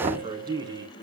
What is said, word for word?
for a deity.